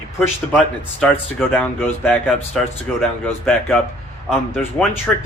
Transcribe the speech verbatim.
You push the button, it starts to go down, goes back up, starts to go down, goes back up. Um, there's one trick